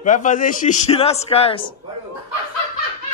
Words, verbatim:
Vai fazer xixi nas carças.